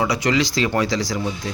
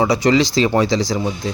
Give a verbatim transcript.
নটা চল্লিশ থেকে পঁয়তাল্লিশের মধ্যে।